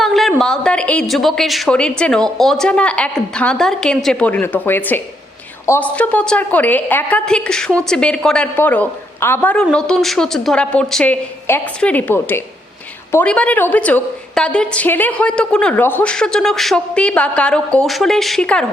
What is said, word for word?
বাংলার মালদার এই যুবকের শরীর যেন অজানা এক ধাঁধার কেন্দ্রে পরিণত হয়েছে। অস্ত্রোপচার করে একাধিক সূঁচ বের করার পরও আবারও নতুন সূঁচ ধরা পড়ছে এক্স রে রিপোর্টে। পরিবারের অভিযোগ, তাদের ছেলে হয়তো কোনো রহস্যজনক শক্তি বা কারো কৌশলের শিকার